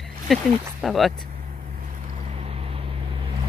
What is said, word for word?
Не вставать.